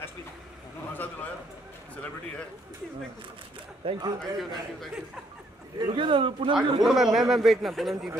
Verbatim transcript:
Actually हमारे साथ lawyer celebrity है। Thank you thank you thank you thank you. रुकिए ना पूनम जी, मैं मैं मैं बैठना पूनम जी।